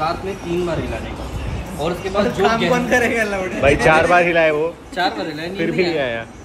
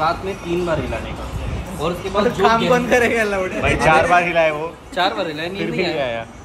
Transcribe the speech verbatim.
साथ में तीन बार हिलाने का और उसके बाद जो काम कौन करेगा भाई, चार बार हिलाए वो चार बार हिलाए नहीं आया।